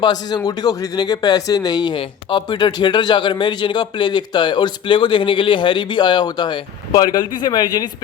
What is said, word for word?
पास इस अंगूठी को खरीदने के पैसे नहीं है। अब पीटर थिएटर जाकर मैरी जेन का प्ले देखता है और इस प्ले को देखने के लिए हैरी भी आया होता है, पर गलती से मैरी जेन इस